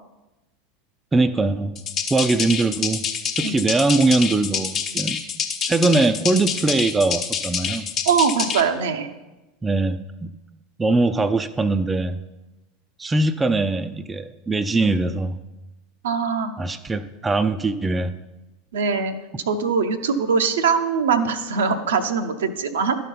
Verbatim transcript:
그니까요. 구하기도 힘들고 특히 내한 공연들도 최근에 콜드플레이가 왔었잖아요. 어, 봤어요. 네. 네, 너무 가고 싶었는데 순식간에 이게 매진이 돼서 아, 아쉽게 다음 기회에 네. 저도 유튜브로 실황만 봤어요. 가지는 못했지만.